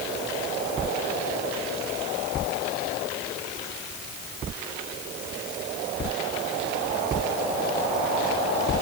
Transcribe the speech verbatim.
(no speech)